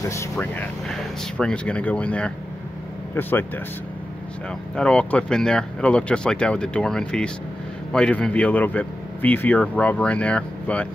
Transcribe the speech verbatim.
this spring at. The spring is going to go in there just like this. So that'll all clip in there. It'll look just like that with the Dorman piece. Might even be a little bit beefier rubber in there, but